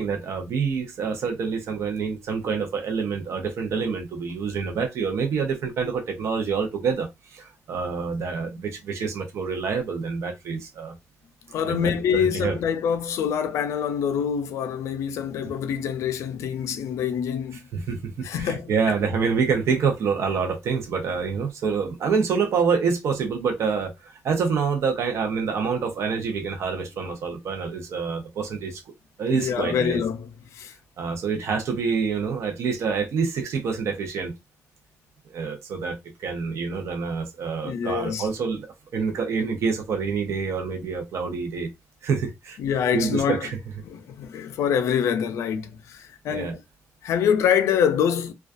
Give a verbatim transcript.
that uh, we uh, certainly some kind need some kind of a element or different element to be used in a battery, or maybe a different kind of a technology altogether, uh, that which which is much more reliable than batteries uh, Or that, that we maybe currently some have. type of solar panel on the roof, or maybe some type of regeneration things in the engine. Yeah, I mean, we can think of lo- a lot of things, but uh, you know, so I mean, solar power is possible, but uh, as of now, the kind, I mean, the amount of energy we can harvest from a solar panel is uh, the percentage is Yeah, quite very less. low. Uh, so it has to be, you know, at least uh, at least sixty percent efficient, uh, so that it can, you know, run a, uh car. Yes. Also, in ca- in case of a rainy day or maybe a cloudy day, Yeah, it's this not can, for every weather, right? yeah. And have you tried uh, those?